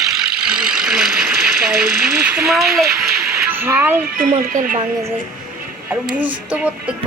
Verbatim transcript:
বুঝতে মারলে হাল তোমার কাল ভাঙে যায় আর বুঝতে প্রত্যেক